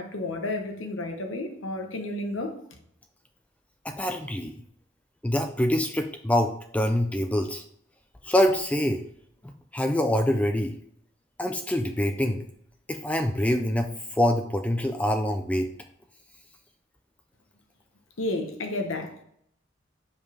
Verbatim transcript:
Have to order everything right away, or can you linger? Apparently, they are pretty strict about turning tables. So I'd say, have your order ready? I'm still debating if I am brave enough for the potential hour long wait. Yeah, I get that.